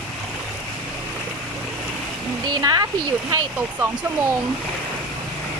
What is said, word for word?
ดีนะที่หยุดให้ตกสองชั่วโมง